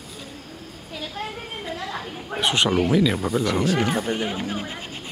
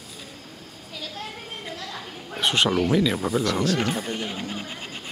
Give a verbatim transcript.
Eso es aluminio, papel de aluminio. Sí, sí, es papel de aluminio.